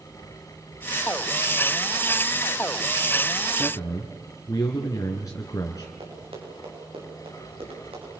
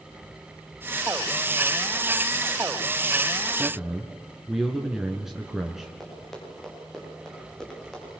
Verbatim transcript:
Secondly, real luminaries are grudge.